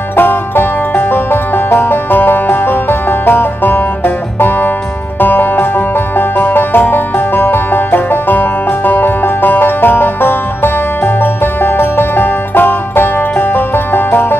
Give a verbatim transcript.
(no speech)